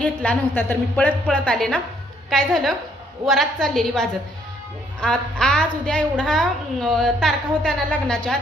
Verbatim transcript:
घेतला नव्हता तर मी पळत पळत आले ना, काय झालं, वरात चाललेली वाजत. आज उद्या एवढा तारखा होत्या ना लग्नाच्या,